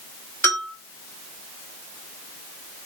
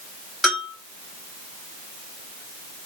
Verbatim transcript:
(no speech)